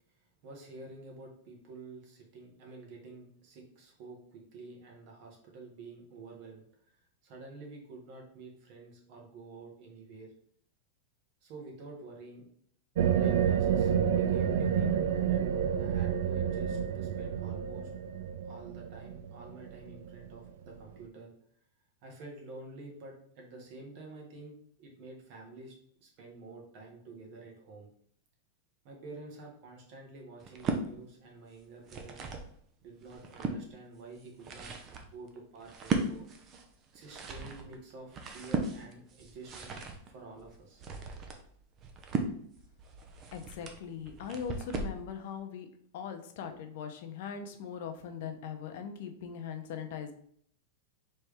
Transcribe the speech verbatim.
Was hearing about people sitting, I mean, getting sick so quickly and the hospital being overwhelmed. Suddenly, we could not meet friends or go out anywhere. So, without worrying, online classes became a thing, and I had to adjust to spend almost all the time, all my time in front of the computer. I felt lonely, but at the same time, I think it made families spend more time together at home. My parents are constantly watching the news, and my younger brother did not understand why he could not go to park anymore. It's a strange mix of fear and adjustment for all of us. Exactly. I also remember how we all started washing hands more often than ever and keeping hand sanitizer